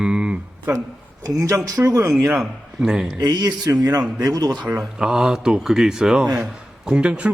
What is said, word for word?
음. 그러니까 공장 출고용이랑 네. 에이에스용이랑 내구도가 달라요. 아, 또 그게 있어요? 네. 공장 출